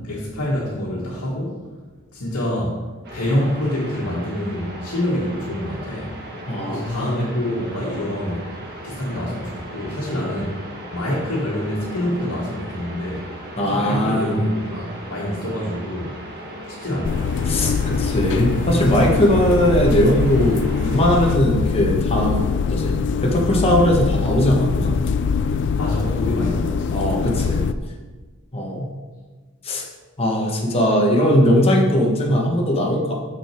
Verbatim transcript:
엑스파일 같은 거를 다 하고 진짜 대형 프로젝트를 만드는 실력이 너무 좋은 것 같아. 아, 그래서 다음에도 뭔가 이런 비슷한 게 나왔으면 좋겠고, 사실 나는 마이크를 관련된 스피드도 나왔으면 좋겠는데 아, 많이 써가지고 쉽지 않아요. 그치. 사실 마이크의 내용도 웬만하면은 이렇게 다 뭐지? 배터풀 사운드에서 다 나오지 않아? 맞아, 우리 많이 나왔어. 어, 그치. 어. 아, 진짜 이런 명작이 또 언젠가 한 번 더 나올까?